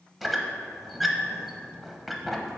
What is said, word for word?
(no speech)